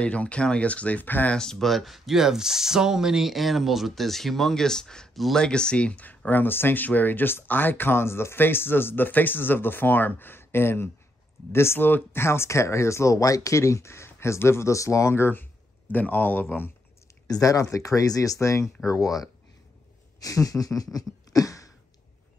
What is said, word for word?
They don't count, I guess, because they've passed, but you have so many animals with this humongous legacy around the sanctuary. Just icons, the faces, the faces of the farm. And this little house cat right here, this little white kitty, has lived with us longer than all of them. Is that not the craziest thing, or what?